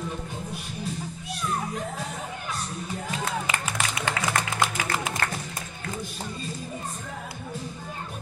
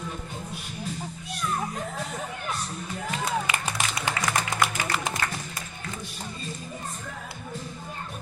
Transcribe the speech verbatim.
(no speech)